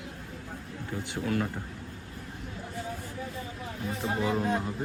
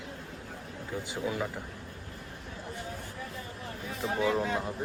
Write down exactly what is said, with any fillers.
এটা হচ্ছে ওড়নাটা, একটা বড় ওড়না হবে।